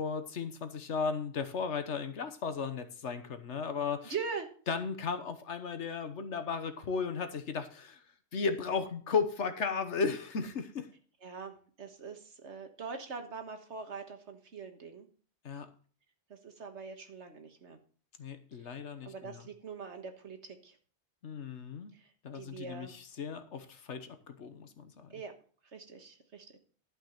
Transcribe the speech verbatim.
vor zehn, zwanzig Jahren der Vorreiter im Glasfasernetz sein können, ne? Aber yeah. dann kam auf einmal der wunderbare Kohl und hat sich gedacht, wir brauchen Kupferkabel. Ja, es ist, äh, Deutschland war mal Vorreiter von vielen Dingen. Ja. Das ist aber jetzt schon lange nicht mehr. Nee, leider nicht Aber das mehr. liegt nur mal an der Politik. Mhm. Da Die sind die wir, nämlich sehr oft falsch abgebogen, muss man sagen. ja, richtig, richtig.